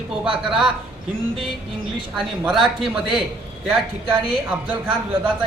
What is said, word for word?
उभा करा. हिंदी, इंग्लिश आणि मराठीमध्ये त्या ठिकाणी अफजल खान विरोधाचा